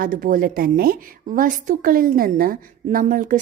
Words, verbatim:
അതുപോലെ തന്നെ വസ്തുക്കളിൽ നിന്ന് നമ്മൾക്ക്